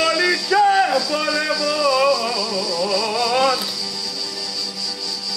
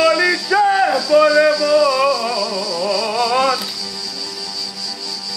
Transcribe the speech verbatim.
Polizia, polemo.